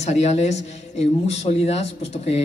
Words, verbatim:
empresariales eh, muy sólidas, puesto que